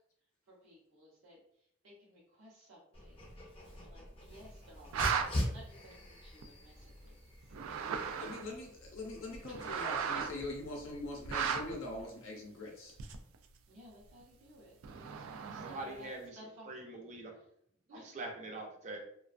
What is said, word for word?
for people is that they can request something like yes, no, not everybody would mess it. Let me let me let me let me come to your house and say, yo, you want some you want some eggs? Let me know I want some eggs and grits. Yeah, that's how you do it. Somebody had me some cream of wheat. I'm slapping it off the table.